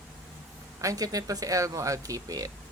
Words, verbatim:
Ang cute nito si Elmo, I'll keep it.